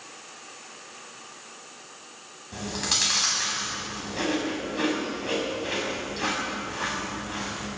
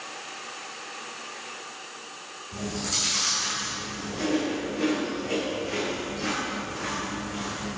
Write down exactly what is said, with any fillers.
(no speech)